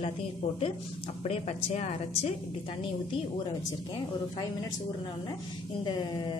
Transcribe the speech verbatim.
எல்லாத்தையும் போட்டு அப்படியே பச்சையாக அரைச்சி இப்படி தண்ணி ஊற்றி ஊற வச்சுருக்கேன். ஒரு ஃபைவ் மினிட்ஸ் ஊறினோடனே இந்த